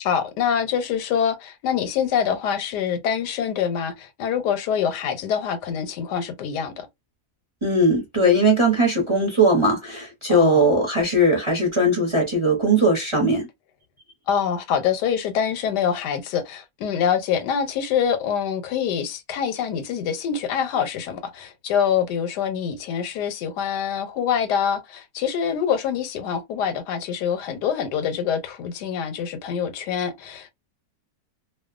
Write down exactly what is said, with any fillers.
好，那就是说，那你现在的话是单身，对吗？那如果说有孩子的话，可能情况是不一样的。嗯，对，因为刚开始工作嘛，哦。就还是还是专注在这个工作上面。哦，好的，所以是单身没有孩子，嗯，了解。那其实，嗯，可以细看一下你自己的兴趣爱好是什么。就比如说你以前是喜欢户外的，其实如果说你喜欢户外的话，其实有很多很多的这个途径啊，就是朋友圈。